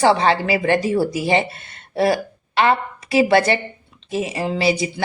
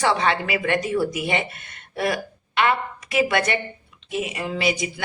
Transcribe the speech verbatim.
सौभाग्य में वृद्धि होती है। आपके बजट के में जितना